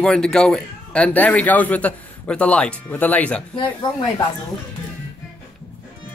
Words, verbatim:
wanted to go, and there he goes with the with the light, with the laser. No, wrong way, Basil.